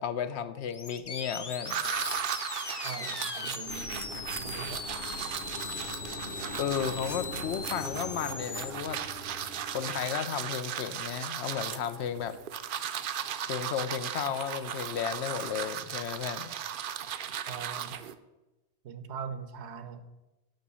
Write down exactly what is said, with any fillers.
เอาไปทำเพลงมิกเนี่ยเพื่อนเออเขาก็รู้ฟังก็มันเลยนะว่าคนไทยก็ทำเพลงเก่งนะเขาเหมือนทำเพลงแบบเพลงทรงเพลงเศร้าว่าเป็นเพลงแดนได้หมดเลยใช่ไหมเพื่อนเพลงเศร้าเพลงช้าเนี่ย